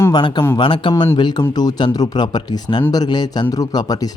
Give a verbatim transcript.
வணக்கம் வணக்கம் and welcome to Chandru properties. நண்பர்களே, சந்துரு ப்ராப்பர்ட்டிஸ்